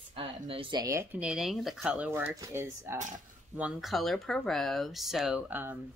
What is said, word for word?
uh, mosaic knitting. The color work is uh, one color per row. So um,